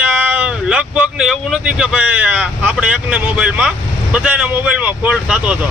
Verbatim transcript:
લગભગ ને એવું નથી કે ભાઈ આપણે એકને મોબાઈલમાં બધાના મોબાઈલમાં ફોલ્ટ થતો હતો.